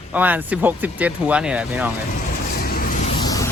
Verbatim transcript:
ประมาณสิบหก สิบเจ็ดหัวนี่แหละพี่น้องเลย